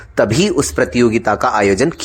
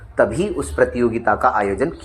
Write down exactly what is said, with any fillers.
तभी उस प्रतियोगिता का आयोजन